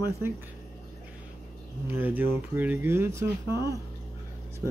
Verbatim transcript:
I think they're doing pretty good so far.